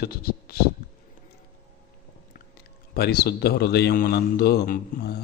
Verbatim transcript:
పరిశుద్ధ హృదయమునందు